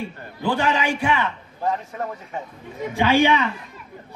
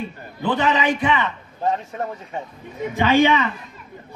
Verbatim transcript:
রোজা রাইখা আমি ছিলাম ওই যে খাই যাইয়া